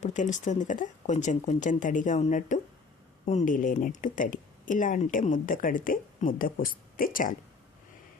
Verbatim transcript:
ఇప్పుడు తెలుస్తుంది కదా, కొంచెం కొంచెం తడిగా ఉన్నట్టు, ఉండి లేనట్టు తడి. ఇలా అంటే ముద్ద కడితే ముద్దకు వస్తే చాలు.